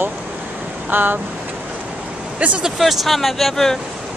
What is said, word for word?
Um, this is the first time I've ever